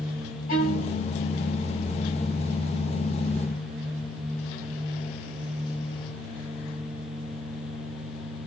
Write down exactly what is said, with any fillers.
(no speech)